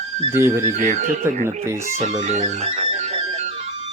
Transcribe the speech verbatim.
ದೇವರಿಗೆ ಕೃತಜ್ಞತೆ ಸಲ್ಲಲಿ.